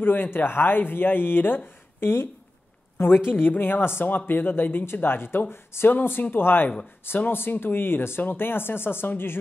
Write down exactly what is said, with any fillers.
entre a raiva e a ira e o equilíbrio em relação à perda da identidade. Então, se eu não sinto raiva, se eu não sinto ira, se eu não tenho a sensação de